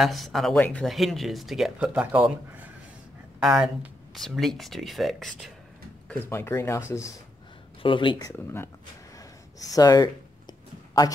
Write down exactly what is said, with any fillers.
and I'm waiting for the hinges to get put back on and some leaks to be fixed because my greenhouse is full of leaks at the minute. So